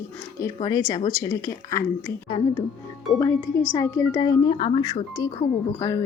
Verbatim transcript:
এরপরে যাব ছেলেকে আনতে। জানো তো, ও বাড়ি থেকে সাইকেলটা এনে আমার সত্যিই খুব উপকার হয়েছে।